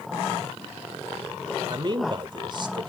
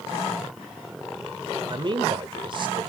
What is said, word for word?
I mean by this that